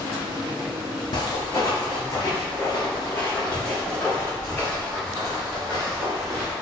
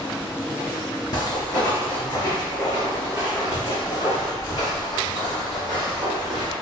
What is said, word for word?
(no speech)